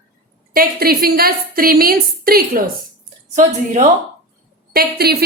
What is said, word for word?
Take three fingers. Three means three close. So zero. Take three fingers.